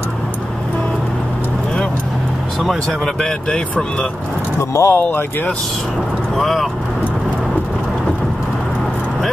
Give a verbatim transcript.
Yeah, somebody's having a bad day from the, the mall, I guess. Wow.